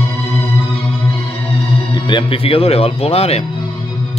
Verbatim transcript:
Il preamplificatore valvolare